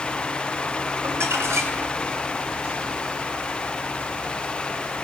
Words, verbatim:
(no speech)